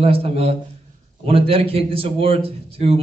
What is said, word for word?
Last time, uh, I want to dedicate this award to